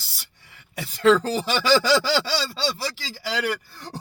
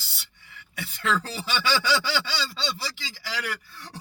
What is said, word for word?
There was a fucking edit